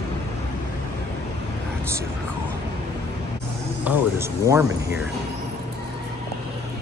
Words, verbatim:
That's super cool. Oh, it is warm in here.